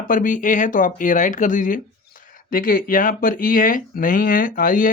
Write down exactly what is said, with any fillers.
पर भी ए है तो आप ए राइट कर दीजिए। देखिए यहाँ पर ई है, नहीं है, आई है,